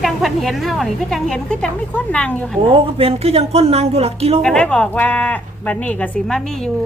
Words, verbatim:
จังเพิ่นเห็นเฮานี่คือจังเห็นคือจังมีคนนั่งอยู่หั่นโอ้ก็เป็นคือจังคนนั่งอยู่หลักกิโลก็ได้บอกว่าบัดนี้ก็สิมามีอยู่